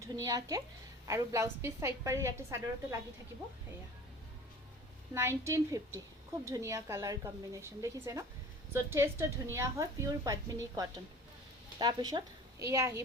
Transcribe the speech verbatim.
ধুনীয়াকৈ আৰু blouse piece side পাৰি ইয়াতে চাদৰতে লাগি থাকিব এয়া নাইনটিন ফিফটি খুব ধুনীয়া কালাৰ কম্বিনেশ্যন দেখিছে ন সো টেষ্ট ধুনীয়া হয় পিওৰ পদ্মিনী কটন তাৰপিছত এয়া